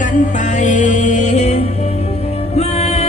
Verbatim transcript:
กันไป